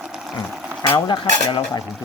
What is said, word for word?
เอาละครับเดี๋ยวเราใส่ผงชู